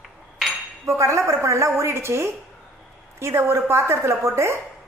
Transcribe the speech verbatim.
இப்போ கடலைப்பருப்பு நல்லா ஊறிடுச்சு. இதை ஒரு பாத்திரத்தில் போட்டு